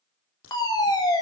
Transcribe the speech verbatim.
(no speech)